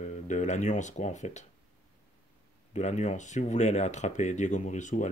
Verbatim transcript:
de la nuance, quoi, en fait. De la nuance. Si vous voulez aller attraper Diego Mouroussou,